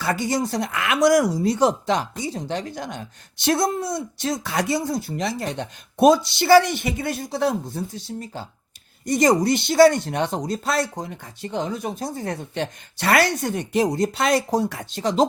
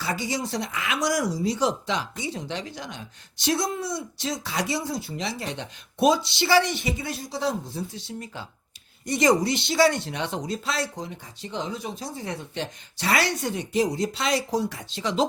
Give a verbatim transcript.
가격 형성에 아무런 의미가 없다. 이게 정답이잖아요. 지금은 즉 가격 형성 중요한 게 아니다. 곧 시간이 해결해 줄 거다는 무슨 뜻입니까? 이게 우리 시간이 지나서 우리 파이코인의 가치가 어느 정도 형성됐을 때 자연스럽게 우리 파이코인 가치가 높